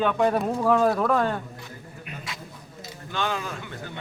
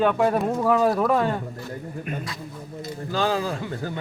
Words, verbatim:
ਆਪਾਂ ਇਹ ਮੂੰਹ ਵਿਖਾਉਣ ਵਾਲੇ ਥੋੜਾ ਆਏ ਆ ਨਾ ਨਾ ਨਾ